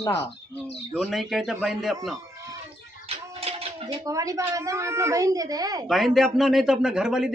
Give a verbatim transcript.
ना जो नहीं कहते बहन दे अपना दे कुंवारी बाबा अपना बहन दे दे बहन दे अपना, नहीं तो अपना घर वाली